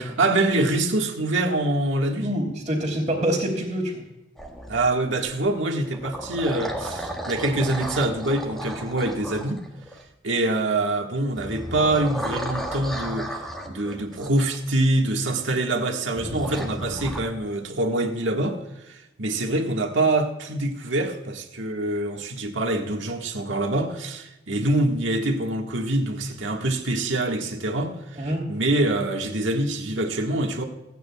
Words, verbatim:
Ah, même les restos sont ouverts en la nuit? Ouh, si t'as envie de t'acheter une paire de basket, tu peux, tu vois. Ah ouais, bah tu vois, moi j'étais parti euh, il y a quelques années de ça à Dubaï pendant quelques mois avec des amis. Et euh, bon, on n'avait pas eu vraiment le temps de, de, de profiter, de s'installer là-bas sérieusement. En fait, on a passé quand même euh, trois mois et demi là-bas. Mais c'est vrai qu'on n'a pas tout découvert parce que euh, ensuite j'ai parlé avec d'autres gens qui sont encore là-bas. Et nous, on y a été pendant le Covid, donc c'était un peu spécial, et cetera. Mhm. Mais euh, j'ai des amis qui y vivent actuellement et tu vois,